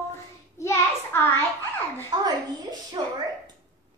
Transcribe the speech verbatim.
Yes, I am. Are you sure?